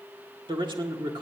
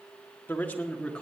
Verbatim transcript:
The Richmond